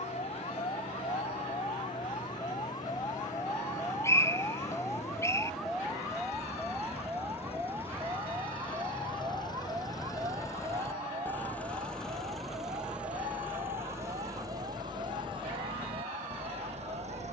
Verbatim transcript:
(no speech)